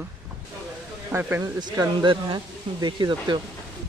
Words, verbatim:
Hi friends, इसका अंदर है, देख ही सकते हो।